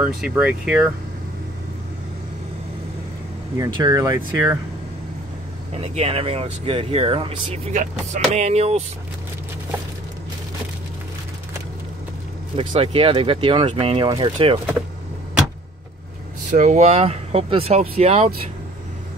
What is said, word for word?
Emergency brake here. Your interior lights here. And again, everything looks good here. Let me see if we got some manuals. Looks like, yeah, they've got the owner's manual in here too. So, uh, hope this helps you out.